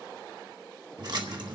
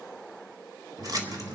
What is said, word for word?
(no speech)